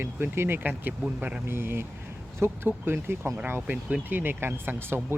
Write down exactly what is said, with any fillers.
เป็นพื้นที่ในการเก็บบุญบารมีทุกๆพื้นที่ของเราเป็นพื้นที่ในการสั่งสมบุญ